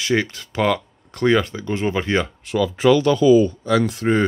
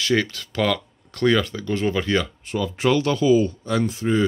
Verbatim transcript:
shaped part clear that goes over here. So I've drilled a hole in through